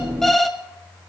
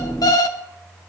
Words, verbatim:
(no speech)